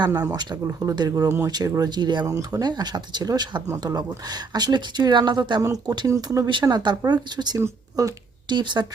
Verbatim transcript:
রান্নার মশলাগুলো, হলুদের গুঁড়ো, মরিচের গুঁড়ো, জিরে এবং ধনে, আর সাথে ছিল স্বাদ মতো লবণ। আসলে খিচুড়ি রান্না তো তেমন কঠিন কোনো বিষয় না, তারপরেও কিছু সিম্পল টিপস আর